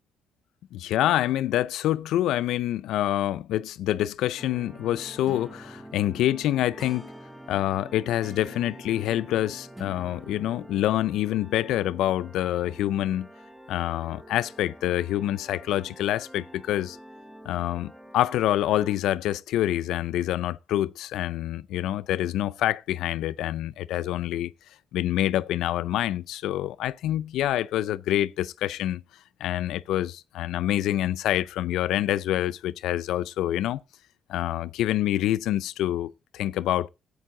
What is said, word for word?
Yeah, I mean, that's so true. I mean, uh, it's the discussion was so engaging. I think uh, it has definitely helped us, uh, you know, learn even better about the human uh, aspect, the human psychological aspect, because um, after all, all these are just theories and these are not truths, and you know, there is no fact behind it, and it has only been made up in our mind. So I think, yeah, it was a great discussion, and it was an amazing insight from your end as well, which has also, you know, uh, given me reasons to think about